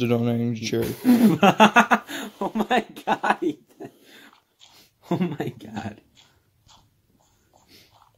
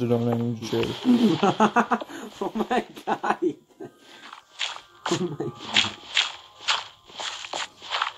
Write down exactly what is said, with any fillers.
on any chair. Oh my god. Oh my god.